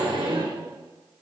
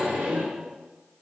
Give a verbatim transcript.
(no speech)